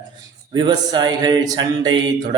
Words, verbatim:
விவசாயிகள் சண்டை தொடர்